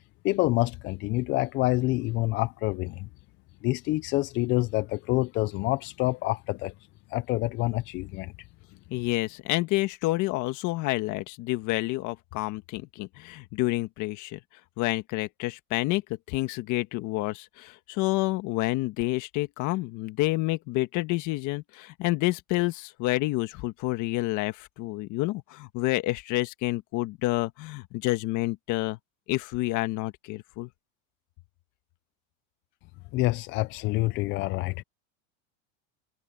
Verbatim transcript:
People must continue to act wisely even after winning. This teaches readers that the growth does not stop after that after that one achievement. Yes, and the story also highlights the value of calm thinking during pressure. When characters panic, things get worse. So when they stay calm, they make better decisions, and this feels very useful for real life too. You know, where stress can cloud the judgment uh, if we are not careful. Yes, absolutely, you are right.